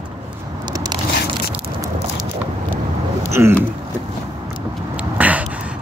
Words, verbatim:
Mm.